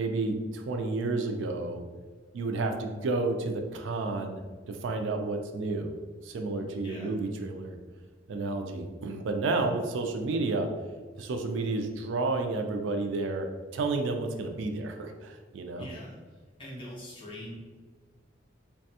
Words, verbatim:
Maybe twenty years ago, you would have to go to the con to find out what's new, similar to your yeah. movie trailer analogy. But now with social media, the social media is drawing everybody there, telling them what's going to be there, you know? Yeah, and they'll stream